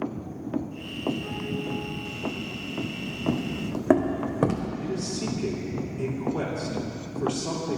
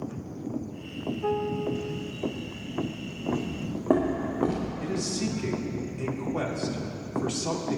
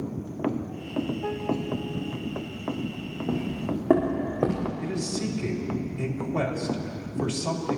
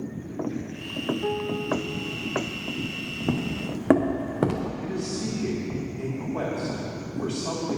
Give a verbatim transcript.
It is seeking a quest for something